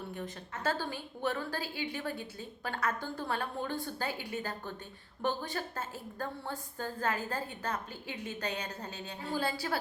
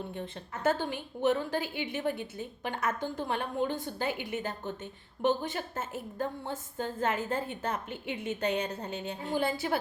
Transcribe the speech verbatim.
घेऊ शकता। आता तुम्ही वरून तरी इडली बघितली, पण आतून तुम्हाला मोडून सुद्धा इडली दाखवते। बघू शकता एकदम मस्त जाळीदार इथं आपली इडली तयार झालेली आहे। मुलांची